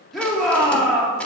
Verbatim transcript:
Hooah!